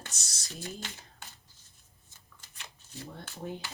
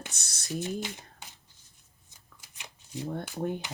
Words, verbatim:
Let's see what we